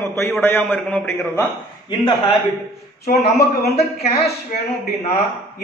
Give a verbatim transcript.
தொய்வடையாம இருக்கணும் அப்படிங்கிறது தான் இந்த ஹேபிட். ஸோ நமக்கு வந்து கேஷ் வேணும் அப்படின்னா